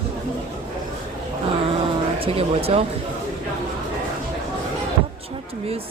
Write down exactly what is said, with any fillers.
아, 저게 뭐죠? 팝 차트 뮤직